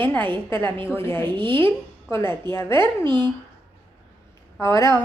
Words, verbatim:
Bien, ahí está el amigo Yair con la tía Bernie. Ahora vamos